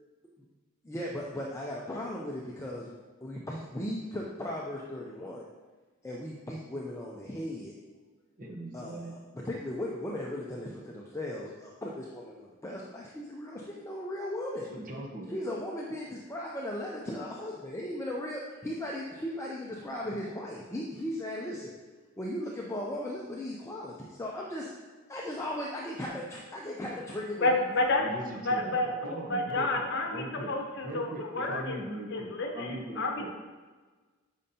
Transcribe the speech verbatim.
Yeah, but but I got a problem with it because we we took Proverbs thirty-one and we beat women on the head. Uh, particularly women, women have really done this to themselves. Uh, put this woman on the pedestal like she's a real, she's no real woman. She's a woman being described in a letter to her husband. Ain't even a real. He's not even. She's not even describing his wife. He, he's saying, listen, when you're looking for a woman, look for these qualities. So I'm just. I just always, I get kind of, I get kind of triggered. But, but that's, but, but, but John, aren't we supposed to, the, the word is, is living, aren't we?